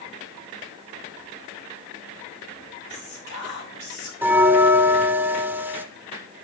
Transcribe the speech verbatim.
Stop.